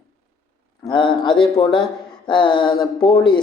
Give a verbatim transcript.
அதே போல் போலி